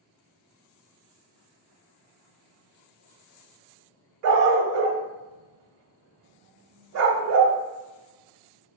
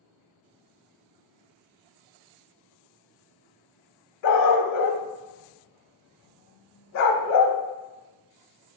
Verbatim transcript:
(no speech)